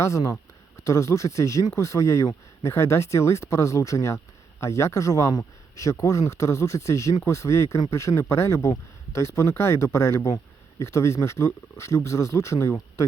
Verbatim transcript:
Сказано, хто розлучиться з жінкою своєю, нехай дасть їй лист про розлучення. А я кажу вам, що кожен, хто розлучиться з жінкою своєю, крім причини перелюбу, той спонукає до перелюбу. І хто візьме шлюб з розлученою, той